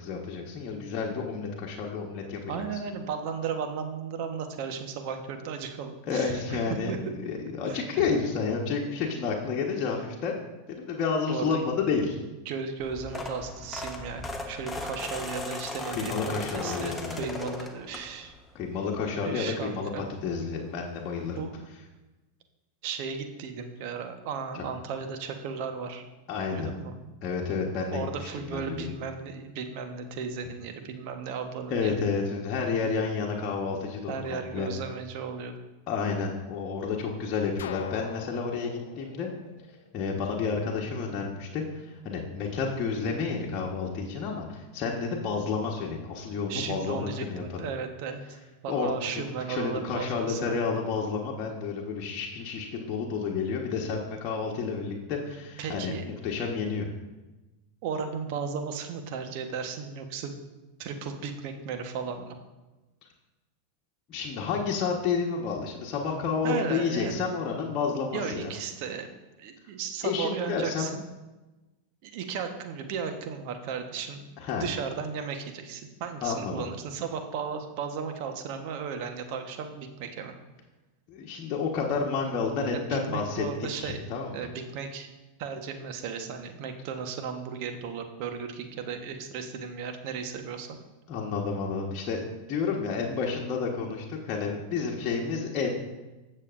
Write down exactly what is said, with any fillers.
kızartacaksın ya güzel bir omlet, kaşarlı omlet Aynen yapacaksın. öyle. Ballandıra ballandıra anlat kardeşim sabah köründe acıkalım. Yani e, acıkıyor insan, yapacak bir şey. Şimdi aklına gelince hafiften benim de bir ağzım Bu arada sulanmadı değil. göz gözleme de hastasıyım yani. Şöyle bir kaşarlı ya da işte ne bileyim Kıymalı kaşarlı. patatesli, kıymalı. Üf, Kıymalı kaşarlı ya da kıymalı şahane. patatesli. Ben de bayılırım. Bu şeye gittiydim bir ara. Aa, Çok- Antalya'da Çakırlar var. Duydun Aynen. mu? Evet evet, ben de Orada gitmiştim. full Ben de böyle duydum. bilmem ne, bilmem ne teyzenin yeri, bilmem ne ablanın Evet yeri. evet. Her yer yan yana kahvaltıcı dolu. Her yer Ben, ben gözlemeci oluyor. aynen o orada çok güzel yapıyorlar. Ben mesela oraya gittiğimde e, bana bir arkadaşım önermişti. Hani mekan gözleme yeri kahvaltı için ama sen dedi bazlama söyle. Asıl yoğunluğu Şimdi onu bazlama üstüne diyecektim. yapalım. Evet evet. Vallahi Orada aşığım ben şöyle bir oraların kaşarlı bazlamasına. tereyağlı bazlama, ben de öyle böyle şişkin şişkin dolu dolu geliyor. Bir de serpme kahvaltıyla birlikte hani Peki muhteşem yeniyor. oranın bazlamasını mı tercih edersin yoksa Triple Big Mac menü falan mı? Şimdi hangi saatte yediğime bağlı. Şimdi sabah kahvaltıda Öyle yani. yiyeceksem oranın bazlaması Yok yerim. ikisi de e, sabah Eşim yersem uyanacaksın. İki hakkın bir, bir hakkın var kardeşim. he Dışarıdan yemek yiyeceksin. Hangisini anladım. kullanırsın? Sabah ba- bazlama kalsın ama öğlen ya da akşam Big Mac yeme. Şimdi o kadar mangaldan E, Big etten Mac bu arada bahsettik şey, tamam mı? e, Big Mac tercih meselesi. Hani McDonald's'ın hamburgeri de olur, Burger King ya da ekstra istediğin bir yer nereyi seviyorsan. Anladım anladım. İşte diyorum ya, en başında da konuştuk. Hani bizim şeyimiz et.